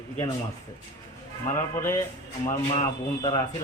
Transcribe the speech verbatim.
এখানে মারছে, মারার পরে আমার মা বোন তারা আসিল